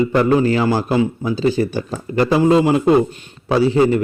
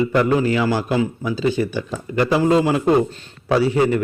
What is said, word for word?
హెల్పర్లు నియామకం మంత్రి సీతక్క. గతంలో మనకు పదిహేను